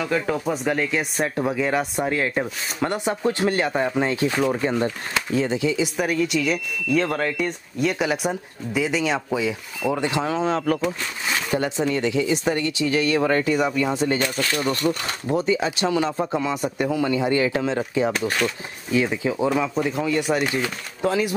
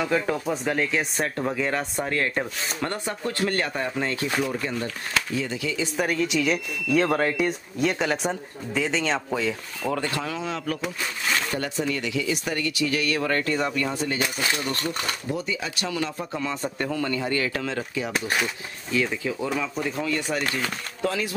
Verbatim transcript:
के टॉपर्स, गले के सेट वगैरह सारी आइटम, मतलब सब कुछ मिल जाता है अपने एक ही फ्लोर के अंदर। ये देखिए इस तरह की चीज़ें, ये वैरायटीज़, ये कलेक्शन दे देंगे आपको ये। और दिखाऊंगा मैं आप लोग को कलेक्शन, ये देखिए इस तरह की चीज़ें, ये वैरायटीज़ आप यहाँ से ले जा सकते हो दोस्तों। बहुत ही अच्छा मुनाफा कमा सकते हो मनिहारी आइटम में रख के आप दोस्तों। ये देखिए, और मैं आपको दिखाऊँ ये सारी चीज़ें। तो अनीस